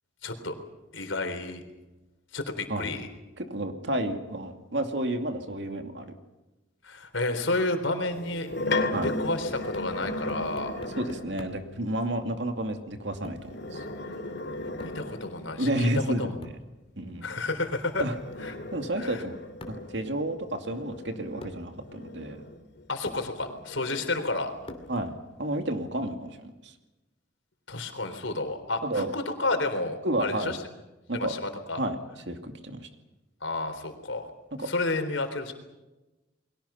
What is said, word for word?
ちょっと意外、ちょっとびっくはい。り。結構タイは、まあそういう、まだそういう面もある。えーそういう場面に出くわしたことがないから、そうですね。で、まあまあ、なかなか出くわさないと思います。見たこともないし、聞いね、たことも。そうですね。うん。でもその人たちも、なんか手錠とかそういうものをつけてるわけじゃなかったので、あ、そっかそっか。掃除してるから。はい。あんま見てもわかんないかもしれないです。確かにそうだわ。あ、ただ、服とかでも、服は、あれでしょし、はい。なんか、しましまとか。はい。制服着てました。ああ、そっか。なんか、それで見分けるじゃん。